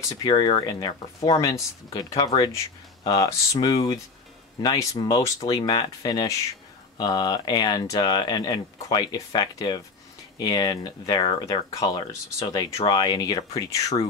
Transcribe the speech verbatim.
superior in their performance, good coverage, uh, smooth, nice mostly matte finish, uh, and, uh, and and quite effective in their their colors. So they dry and you get a pretty true